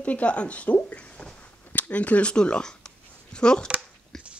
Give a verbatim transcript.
bygga en stol. En kul stol då. Först